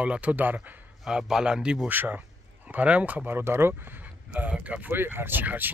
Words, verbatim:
ҳолату дар баландӣ боша. Бароям хабародаро гапҳои ҳарчи ҳарчи